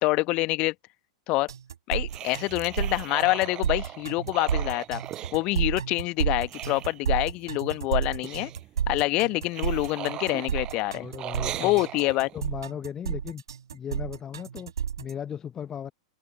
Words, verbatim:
Thor को लेने के लिए। थॉर भाई ऐसे तो नहीं चलता, हमारा वाला देखो भाई हीरो को वापस लाया था, वो भी हीरो चेंज दिखाया कि प्रॉपर दिखाया कि ये लोगन वो वाला नहीं है, अलग है, लेकिन वो लोगन बन के रहने के लिए तैयार है। वो होती है बात। तो मानोगे नहीं, लेकिन ये मैं बताऊं ना, तो मेरा जो सुपर पावर